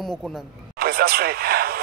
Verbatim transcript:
moo ko nang.